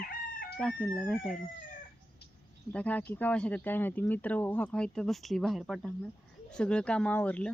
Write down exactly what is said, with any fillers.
काकींना भेटायला. आता काकी कवा शेतात काय माहिती. मित्र व्हायचं बसली बाहेर पटांगण. सगळं काम आवरलं.